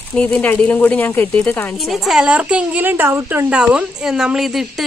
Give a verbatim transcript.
ഇനി ഇതിന്റെ അടിയിലും കൂടി ഞാൻ കെട്ടിയിട്ട് കാണിച്ചു. ഇനി ചിലർക്കെങ്കിലും ഡൗട്ട് ഉണ്ടാവും നമ്മൾ ഇത് ഇട്ട്